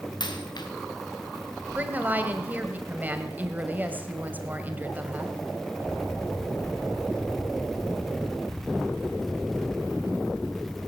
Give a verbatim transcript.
Bring the light in here, he commanded eagerly as he once more entered the hut.